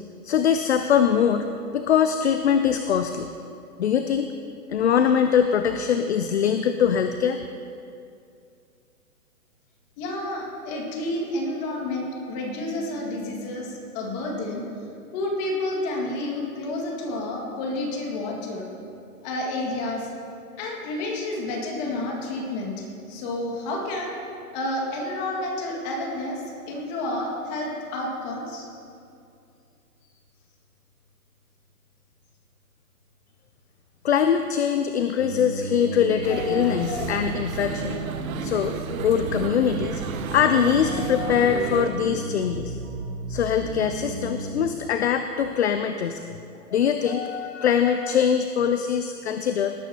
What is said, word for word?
So they suffer more because treatment is costly. Do you think environmental protection is linked to healthcare? Yeah, a clean environment reduces our diseases a burden. Poor people can live closer to our polluted water uh, areas, and prevention is better than our treatment. So, how can uh, environmental awareness improve our health outcomes? Climate change increases heat related illness and infection. So, poor communities are least prepared for these changes. So, healthcare systems must adapt to climate risk. Do you think climate change policies consider